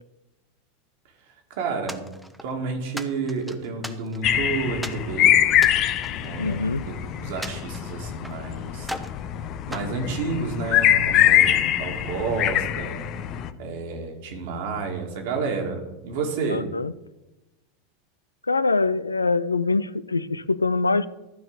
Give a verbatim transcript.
Cara, atualmente eu tenho ouvido muito M P B, é, os artistas assim mais, mais antigos, né? Como Gal Costa, é, Tim Maia, essa galera. E você? Aham. Cara, é, eu venho es- escutando mais